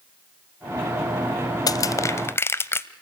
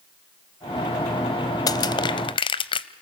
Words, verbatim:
(no speech)